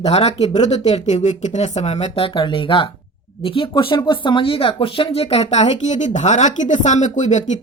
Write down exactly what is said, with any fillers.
धारा के विरुद्ध तैरते हुए कितने समय में तय कर लेगा। देखिए क्वेश्चन को समझिएगा। क्वेश्चन ये कहता है कि यदि धारा की दिशा में कोई व्यक्ति